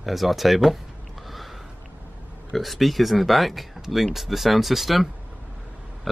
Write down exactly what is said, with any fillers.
There's our table. Got speakers in the back, linked to the sound system.